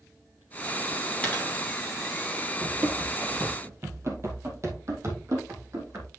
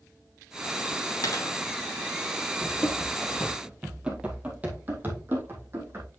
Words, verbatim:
(no speech)